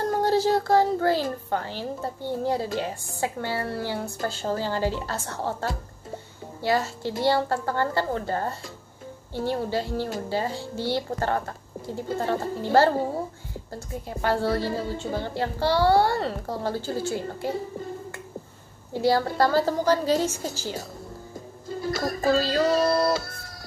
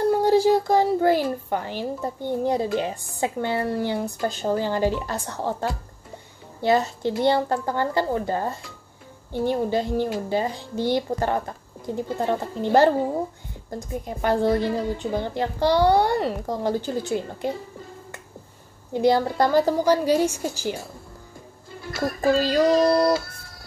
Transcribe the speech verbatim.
mengerjakan Brain Find, tapi ini ada di segmen yang spesial yang ada di Asah Otak ya. Jadi yang tantangan kan udah, ini udah, ini udah diputar otak. Jadi putar otak ini baru, bentuknya kayak puzzle gini, lucu banget ya kan? Kalau nggak lucu, lucuin, oke? Okay? Jadi yang pertama, temukan garis kecil. Kukuruyuk